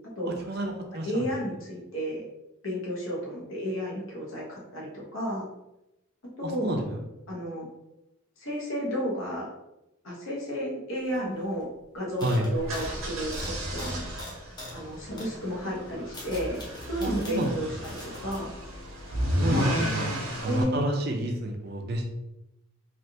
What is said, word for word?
あと、その、確かにそれもやっぱ エーアイ について勉強しようと思って エーアイ の教材買ったりとか、ああ、そうなんと、ですね。あの、生成動画あ、生成 エーアイ の画像とかはい。動画を作るオプション、あの、サブスクも入ったりして、そういうあ、のも勉そうなんですね。強したりとか、すごいなんか、まあ、あの、新しい技術にこう、でし